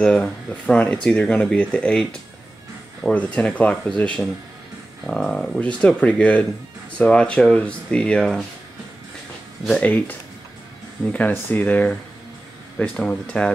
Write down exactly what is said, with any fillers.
the, the front, it's either going to be at the eight or the ten o'clock position, uh, which is still pretty good. So I chose the uh, the eight. You can kind of see there based on where the tab